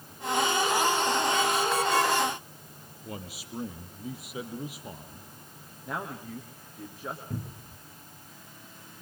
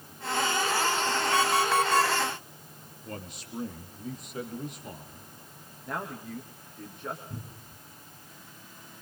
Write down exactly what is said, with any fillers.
One spring, Leif said to his farm, "Now the youth did just